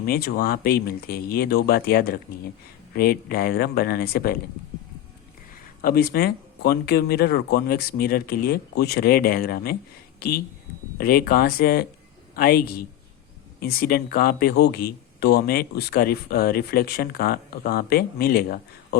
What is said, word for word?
Image वहाँ पे ही मिलती है। ये दो बात याद रखनी है रे डायग्राम बनाने से पहले। अब इसमें कॉनकेव मिरर और कॉन्वेक्स मिरर के लिए कुछ रे डायग्राम है कि रे कहाँ से आएगी, इंसिडेंट कहाँ पे होगी, तो हमें उसका रिफ, रिफ्लेक्शन कहाँ कहाँ पे मिलेगा। और